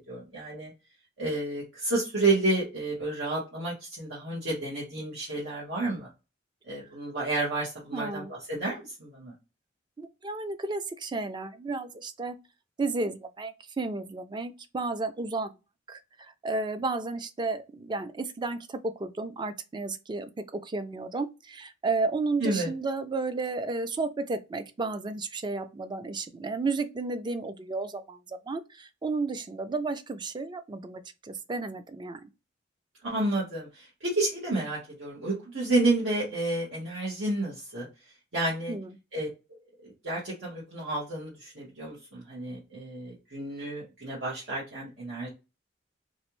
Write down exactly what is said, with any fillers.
ediyorum. Yani, eee, kısa süreli, eee, böyle rahatlamak için daha önce denediğin bir şeyler var mı? Eee, bunun va eğer varsa bunlardan Ha. bahseder misin bana? Yani klasik şeyler. Biraz, işte, dizi izlemek, film izlemek, bazen uzanmak, eee, bazen, işte, yani, eskiden kitap okurdum, artık ne yazık ki pek okuyamıyorum. Eee, onun Evet. dışında, böyle, eee, sohbet etmek bazen hiçbir şey yapmadan eşimle, müzik dinlediğim oluyor zaman zaman. Onun dışında da başka bir şey yapmadım açıkçası, denemedim yani. Anladım. Peki şeyi de merak ediyorum, uyku düzenin ve, eee, enerjin nasıl? Yani, Hıı. eee, gerçekten uykunu aldığını düşünebiliyor musun? Hani, eee, gününü güne başlarken ener